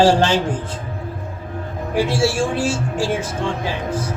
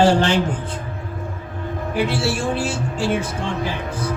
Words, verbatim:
language. It is a unique in its contents.